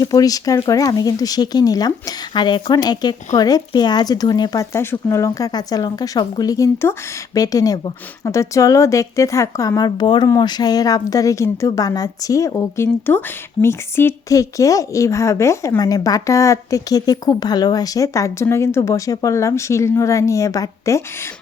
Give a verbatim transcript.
পরিষ্কার করে আমি কিন্তু সেঁকে নিলাম। আর এখন এক এক করে পেঁয়াজ, ধনেপাতা, শুকনো লঙ্কা, কাঁচা লঙ্কা সবগুলি কিন্তু বেটে নেব। তো চলো দেখতে থাকো। আমার বড় মশাইয়ের আবদারে কিন্তু বানাচ্ছি। ও কিন্তু মিক্সির থেকে এইভাবে মানে বাটাতে খেতে খুব ভালোবাসে, তার জন্য কিন্তু বসে পড়লাম শিলনোড়া নিয়ে বাটতে।